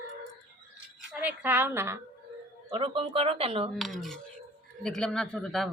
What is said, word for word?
আরে খাও না, ওরকম করো কেন? দেখলাম না ছোটটা